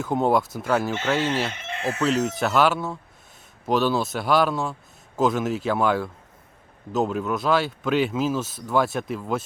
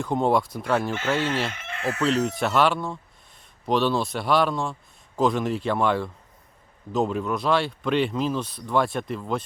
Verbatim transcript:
В таких умовах в центральній Україні опилюються гарно, плодоноси гарно. Кожен рік я маю добрий врожай. При мінус двадцяти